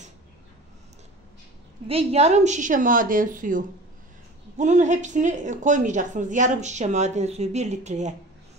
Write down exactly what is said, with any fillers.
Ve yarım şişe maden suyu. Bunun hepsini koymayacaksınız. Yarım şişe maden suyu bir litreye.